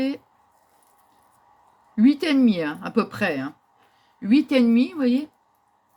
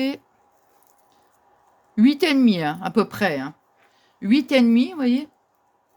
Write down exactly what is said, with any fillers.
huit et demi, hein, à peu près. Hein. huit et demi, vous voyez.